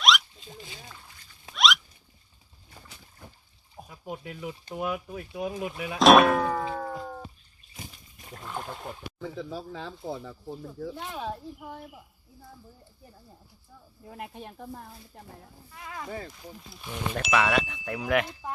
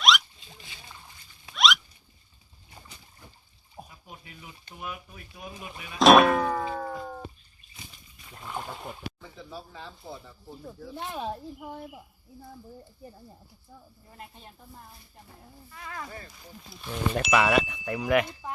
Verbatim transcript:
ปรากฏเนี่ยหลุดตัวตัวอีกตัวหลุดเลยละมันจะน็อกน้ำก่อนนะคนมันเยอะน่าอ่ะอีทอยป่ะอีน้ำเบอร์เจียนอะไรอย่างเงี้ยเดี๋ยวไหนขยันก็มาจะมาแล้วได้ปลาแล้วเต็มเลย